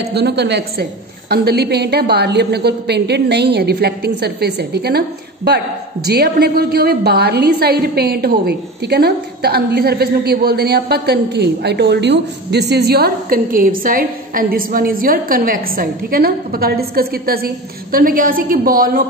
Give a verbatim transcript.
दोनों कन्वेक्स है, अंदरली पेंट है, बाहरली अपने को पेंटेड नहीं है, रिफ्लेक्टिंग सरफेस है, ठीक है ना। बट जे अपने को की होवे बाहरली साइड पेंट होवे, ठीक है ना, तो अंदरली सरफेस में क्या बोल देने आप concave. I told you this is your concave side and this one is your convex side, ठीक है ना। तो कल डिस्कस किया सी तो मैं क्या सी कि बॉल नो